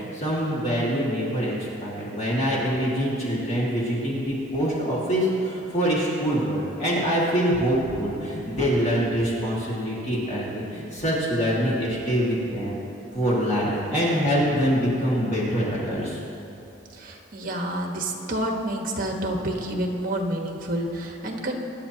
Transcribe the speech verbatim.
some value never expired. When I imagine children visiting the post office for schoolwork, and I feel hopeful, they learn responsibility early. Such learning stay with them for life and help them become better adults. Yeah, this thought makes the topic even more meaningful and con-